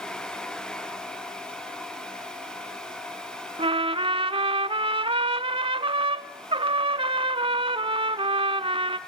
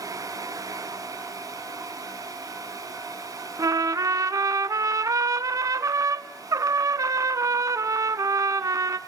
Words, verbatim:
(no speech)